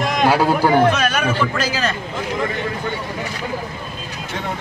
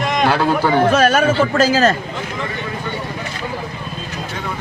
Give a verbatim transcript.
ಎಲ್ಲರಿಗೂ ಕೊಟ್ಬಿಡಿ ಹಿಂಗೇನೆ.